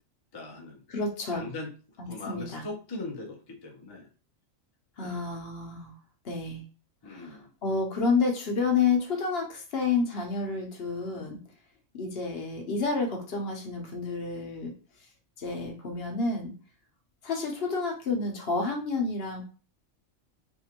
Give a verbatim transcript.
그렇죠. 완전 뭐 마음에 맞습니다. 쏙 드는 데가 없기 때문에. 네. 아 네. 음. 어 그런데 주변에 초등학생 자녀를 둔 이제 이사를 걱정하시는 분들을 이제 보면은 사실 초등학교는 저학년이랑